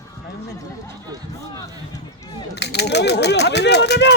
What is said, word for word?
여기 올려! 한 명! 한 명!